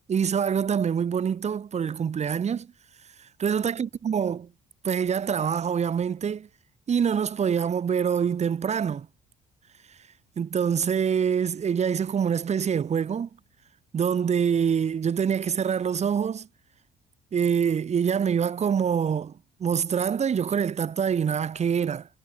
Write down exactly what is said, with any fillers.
hizo algo también muy bonito por el cumpleaños. Resulta que como pues ella trabaja obviamente y no nos podíamos ver hoy temprano. Entonces ella hizo como una especie de juego donde yo tenía que cerrar los ojos eh, y ella me iba como mostrando y yo con el tacto adivinaba qué era.